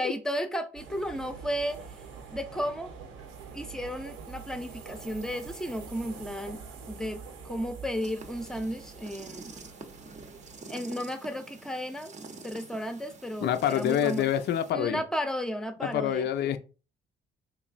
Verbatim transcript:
Y todo el capítulo no fue de cómo hicieron la planificación de eso, sino como en plan de cómo pedir un sándwich en, en no me acuerdo qué cadena de restaurantes, pero una parodia, debe, debe ser una parodia. Una parodia, una parodia. Una parodia de...